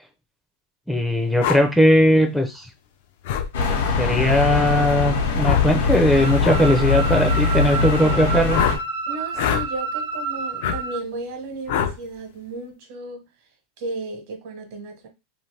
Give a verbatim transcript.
Y yo creo que pues sería una fuente de mucha felicidad para ti tener tu propio carro. No, sí, yo que como también voy a la universidad mucho, que, que cuando tenga tra-